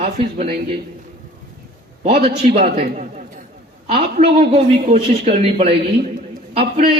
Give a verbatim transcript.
हाफिज बनेंगे, बहुत अच्छी बात है। आप लोगों को भी कोशिश करनी पड़ेगी अपने